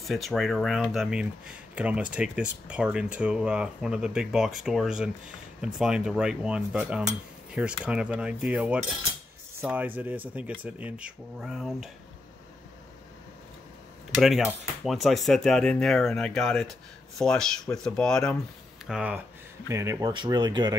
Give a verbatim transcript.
fits right around. I mean, you could almost take this part into uh, one of the big box stores and, and find the right one. But um, here's kind of an idea what size it is. I think it's an inch round. But anyhow, once I set that in there and I got it flush with the bottom, uh, man, it works really good.